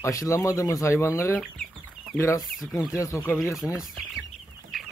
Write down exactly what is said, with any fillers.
aşılamadığımız hayvanları biraz sıkıntıya sokabilirsiniz.